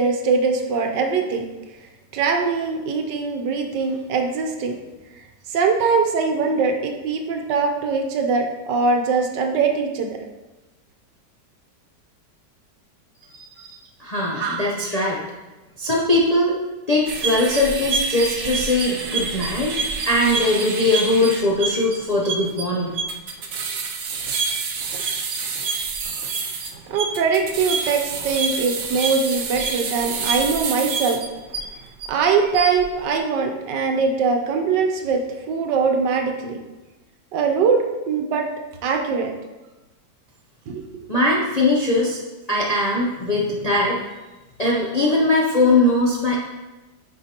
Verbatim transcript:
a status for everything: traveling, eating, breathing, existing. Sometimes I wonder if people talk to each other or just update each other. Huh, that's right. Some people take twelve selfies just to say good night, and there will be a whole photo shoot for the good morning. A predictive texting is more better than I know myself. I type I want and it uh, completes with food automatically. Uh, rude but accurate. Mine finishes I am with that. Ev- Even my phone knows my